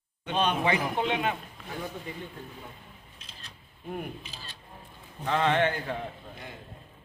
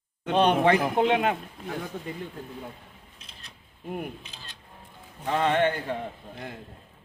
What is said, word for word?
white করলে না আমরা তো দেখলেই ফেলতে ব্লক হুম হ্যাঁ হ্যাঁ